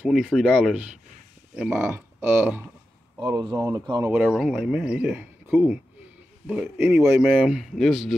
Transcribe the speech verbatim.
twenty-three dollars in my uh, AutoZone account or whatever. I'm like, man, yeah, cool. But anyway, man, this is just